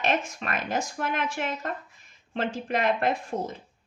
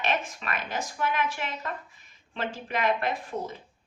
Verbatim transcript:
X minus one आ जाएगा multiply by four.